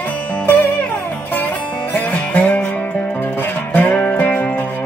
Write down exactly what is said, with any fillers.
(no speech)